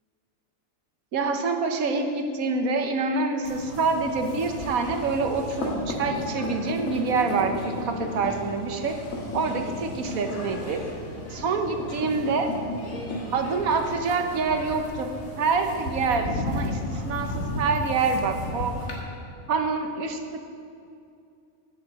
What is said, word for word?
Ya Hasanpaşa'ya ilk gittiğimde inanır mısın sadece bir tane böyle oturup çay içebileceğim bir yer vardı. Bir kafe tarzında bir şey. Oradaki tek işletmeydi. Son gittiğimde adım atacak yer yoktu. Her yer, sana istisnasız her yer bak. O hanın üst